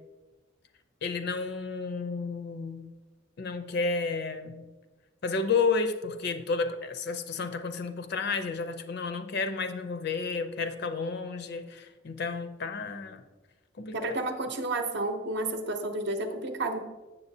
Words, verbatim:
ele não, não quer fazer o dois, porque toda essa situação que tá acontecendo por trás, ele já tá tipo, não, eu não quero mais me envolver, eu quero ficar longe. Então tá Até pra ter complicado. uma continuação com essa situação dos dois é complicado.